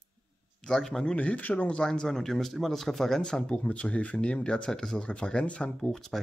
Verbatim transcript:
sage ich mal, nur eine Hilfestellung sein sollen und ihr müsst immer das Referenzhandbuch mit zur Hilfe nehmen. Derzeit ist das Referenzhandbuch